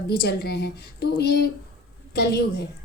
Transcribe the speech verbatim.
भी चल रहे हैं। तो ये कलयुग है।